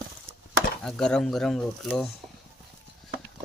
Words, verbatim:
આ ગરમ ગરમ રોટલો